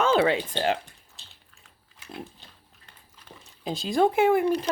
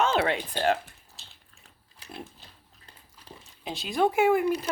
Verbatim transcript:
tolerates it. And she's okay with me